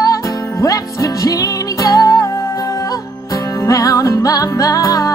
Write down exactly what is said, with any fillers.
West Virginia, I'm out of my mind.